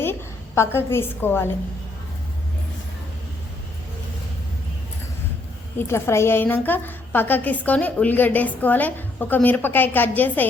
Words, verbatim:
పక్కకు తీసుకోవాలి. ఇట్లా ఫ్రై అయినాక పక్కకి తీసుకొని ఉల్లిగడ్డ వేసుకోవాలి. ఒక మిరపకాయ కట్ చేసి